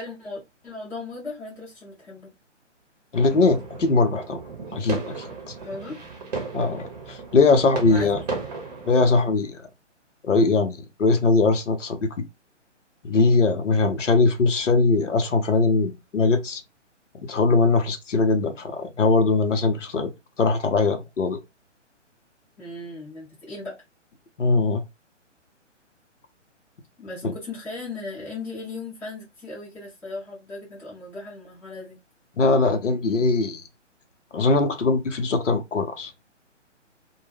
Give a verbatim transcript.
المو- الموضوع مربح ولا انت بس عشان بتحبه؟ الاثنين اكيد مربح طبعا، اكيد اكيد. برضه. آه. ليه يا صاحبي؟ عادي. ليه يا صاحبي؟ رئي يعني رئيس نادي ارسنال صديقي، ليه مش شاري فلوس، شاري اسهم في نادي ناجتس، بتدخل له منه فلوس كتيرة جدا، فهو برضه من الناس اللي اقترحت عليا الموضوع ده. امم ده انت تقيل بقى. مم. بس ما كنتش متخيله ان الام دي ايه ليهم فانز كتير قوي كده الصراحه لدرجه انها تبقى مربحه للمرحله دي. لا لا، ال إن بي إيه أظن ممكن تكون بتجيب فلوس أكتر من الكورة أصلا.